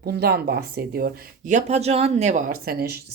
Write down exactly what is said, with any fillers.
Bundan bahsediyor. Yapacağın ne var senin